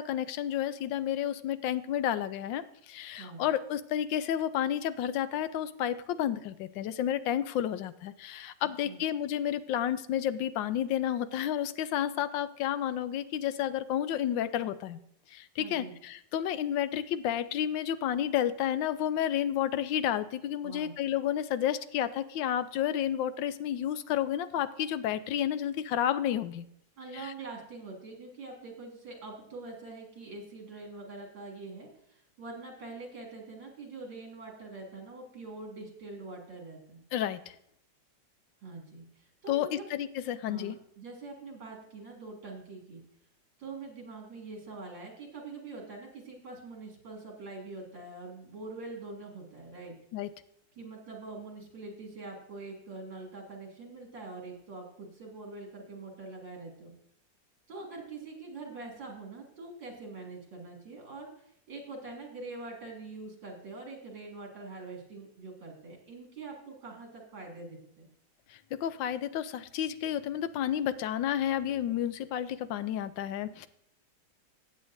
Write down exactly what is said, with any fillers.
Connection जो है सीधा मेरे उसमें टैंक में डाला गया है और उस तरीके से वो पानी जब भर जाता है तो उस पाइप को बंद कर देते हैं, जैसे मेरा टैंक फुल हो जाता है। अब अच्छा। देखिए मुझे मेरे प्लांट्स में जब भी पानी देना होता है और उसके साथ-साथ आप क्या मानोगे कि जैसे अगर कहूँ जो इन्वर्टर होता है, हाँ ठीक है? जी। तो मैं इन्वर्टर की बैटरी में जो पानी डलता है ना वो मैं रेन वाटर ही डालती हूँ, क्योंकि मुझे वाह! कई लोगों ने सजेस्ट किया था कि आप जो है रेन वाटर इसमें यूज़ करोगे ना तो आपकी जो बैटरी है ना जल्दी खराब नहीं होगी। हाँ, लॉन्ग लास्टिंग होती है क्योंकि आप देखो जैसे अब तो वैसा है कि एसी ड्रेन वगैरह का ये है, वरना पहले कहते थे ना कि जो रेन वाटर रहता है ना वो प्योर डिस्टिल्ड वाटर रहता है। राइट। हाँ जी। तो तो इस मतलब तरीके से हाँ जी। हाँ, जैसे आपने बात की ना दो टंकी की, तो मेरे दिमाग में ये सवाल आया कि कभी-कभी होता है ना किसी के पास म्युनिसिपल सप्लाई भी होता है और बोरवेल दोनों होता है, राइट? राइट। कि मतलब म्युनिसिपैलिटी से आपको एक अ, नल का कनेक्शन मिलता है और एक तो आप खुद से बोरवेल करके मोटर लगाए रहते हो। तो अगर किसी के घर वैसा हो ना तो कैसे मैनेज करना चाहिए? और एक होता है ना ग्रे वाटर रीयूज करते हैं और एक रेन वाटर हार्वेस्टिंग जो करते हैं, इनके आपको कहाँ तक फायदे दिखते हैं? देखो फ़ायदे तो हर चीज़ के ही होते हैं, मतलब पानी बचाना है, अब ये म्युनिसिपैलिटी का पानी आता है